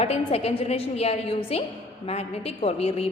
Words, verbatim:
But in second generation we are using magnetic core. We